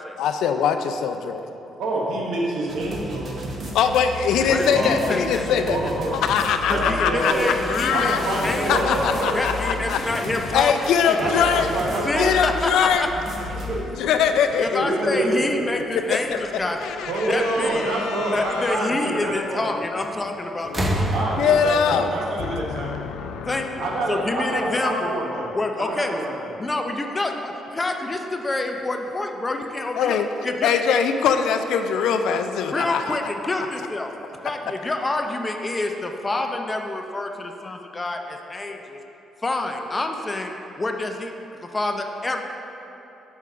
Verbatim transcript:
I said, watch yourself, Drake. Oh, he makes his name. Oh, wait, he didn't say that. He didn't say that. Hey, get him, Drake. Get him, Drake. If I say he makes his name just got, that means that the he isn't talking. I'm talking about. Get up. Thank you. So give me an example. Where, okay, no, you no, Patrick, this is a very important point, bro. You can't overlook. Hey, hey, Jay, he quoted that scripture real fast too. Real quick and kill yourself. Patrick, if your argument is the Father never referred to the sons of God as angels, fine. I'm saying, where does he, the Father ever?